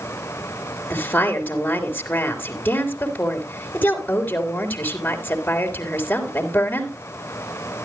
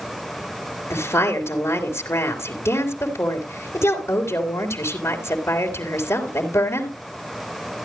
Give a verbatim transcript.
The fire delighted Scraps, who danced before it, until Ojo warned her she might set fire to herself and burn up.